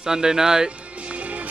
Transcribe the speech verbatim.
Sunday night.